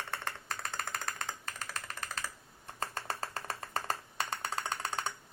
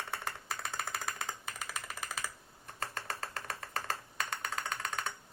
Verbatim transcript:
(no speech)